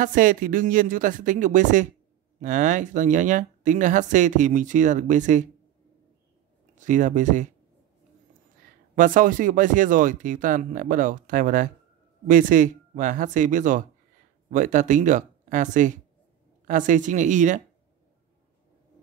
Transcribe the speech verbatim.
hát xê thì đương nhiên chúng ta sẽ tính được bê xê. Đấy, chúng ta nhớ nhé. Tính được hát xê thì mình suy ra được bê xê. Suy ra bê xê. Và sau khi suy ra bê xê rồi thì chúng ta lại bắt đầu thay vào đây. bê xê và hát xê biết rồi. Vậy ta tính được a xê. a xê chính là Y đấy.